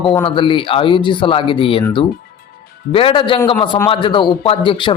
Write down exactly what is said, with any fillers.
ಭವನದಲ್ಲಿ ಆಯೋಜಿಸಲಾಗಿದೆ ಎಂದು ಬೇಡ ಜಂಗಮ ಸಮಾಜದ ಉಪಾಧ್ಯಕ್ಷ